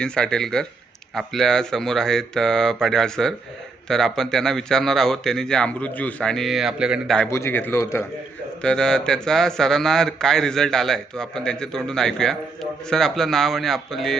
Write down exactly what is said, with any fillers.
साटेलकर आपल्या समोर आहेत पड्याळ सर. तर आपण त्यांना विचारणार आहोत त्यांनी जे अमृत ज्यूस आणि आपल्याकडे डायबोजी घेतलं होतं तर त्याचा सरांना काय रिझल्ट आला आहे तो आपण त्यांच्या तोंडून ऐकूया. सर आपलं नाव आणि आपली